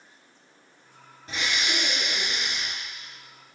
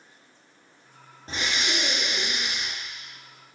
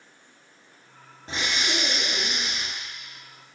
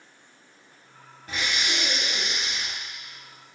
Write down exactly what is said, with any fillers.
(no speech)